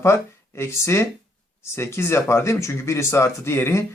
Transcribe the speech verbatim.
yapar? Eksi sekiz yapar değil mi? Çünkü birisi artı diğeri